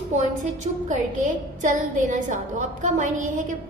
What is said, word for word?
Point से चुप करके चल देना चाहते हो। आपका माइंड ये है कि